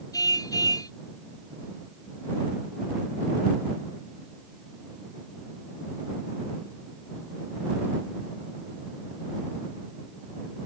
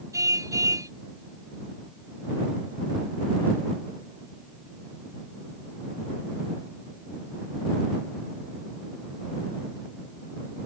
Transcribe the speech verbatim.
(no speech)